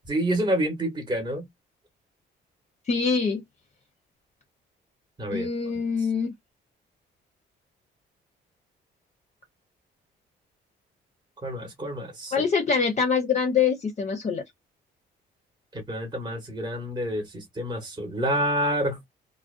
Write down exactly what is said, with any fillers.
Sí, y es una bien típica, ¿no? Sí. A ver, Mm, ¿cuál más? ¿Cuál más? ¿Cuál es el planeta más grande del sistema solar? El planeta más grande del sistema solar.